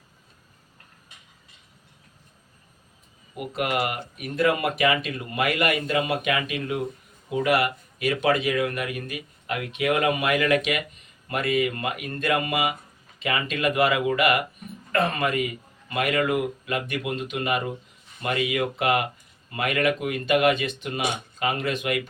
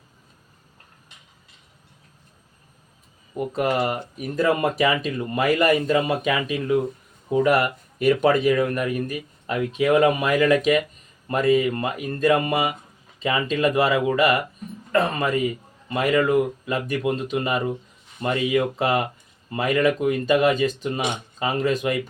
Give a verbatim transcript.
ఒక ఇందిరమ్మ క్యాంటీన్లు, మహిళా ఇందిరమ్మ క్యాంటీన్లు కూడా ఏర్పాటు చేయడం జరిగింది. అవి కేవలం మహిళలకే. మరి ఇందిరమ్మ క్యాంటీన్ల ద్వారా కూడా మరి మహిళలు లబ్ధి పొందుతున్నారు. మరి ఈ యొక్క మహిళలకు ఇంతగా చేస్తున్న కాంగ్రెస్ వైపు